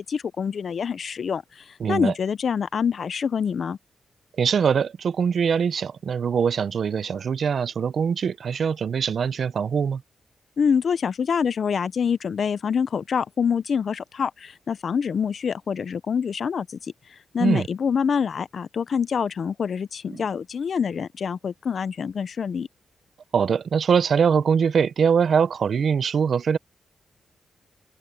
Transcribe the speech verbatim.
基础工具呢也很实用。那你明白，觉得这样的安排适合你吗？挺适合的。做工具压力小。那如果我想做一个小书架，除了工具，还需要准备什么安全防护吗？嗯，做小书架的时候呀，建议准备防尘口罩、护目镜和手套，那防止木屑或者是工具伤到自己。那每嗯，一步慢慢来啊，多看教程或者是请教有经验的人，这样会更安全、更顺利。好的。那除了材料和工具费，D I Y 还要考虑运输和废料。